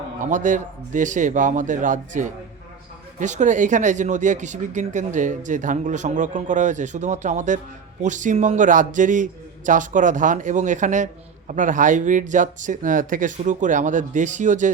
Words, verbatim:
আমাদের দেশে বা আমাদের রাজ্যে বিশেষ করে এইখানে যে নদিয়া কৃষি বিজ্ঞান কেন্দ্রে যে ধানগুলো সংরক্ষণ করা হয়েছে শুধুমাত্র আমাদের পশ্চিমবঙ্গ রাজ্যেরই চাষ করা ধান এবং এখানে আপনার হাইব্রিড জাত থেকে শুরু করে আমাদের দেশীয় যে